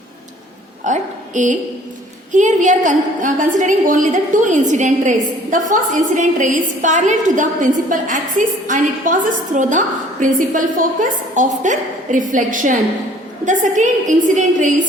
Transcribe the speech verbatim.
At A, here we are con uh, considering only the two incident rays. The first incident ray is parallel to the principal axis and it passes through the principal focus after reflection. The second incident ray is